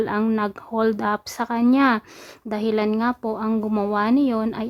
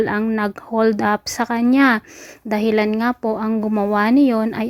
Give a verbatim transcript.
ang nag-hold up sa kanya. Dahilan nga po ang gumawa niyon ay